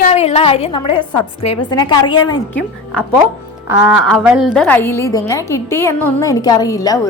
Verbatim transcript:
ഉള്ള കാര്യം നമ്മുടെ സബ്സ്ക്രൈബേഴ്സിനൊക്കെ അറിയാമായിരിക്കും. അപ്പോൾ അവളുടെ കയ്യിൽ ഇതെങ്ങനെ കിട്ടി എന്നൊന്നും എനിക്കറിയില്ല.